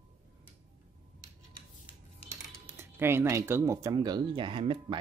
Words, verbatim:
Cái này cứng một trăm rưỡi, dài hai mét bảy.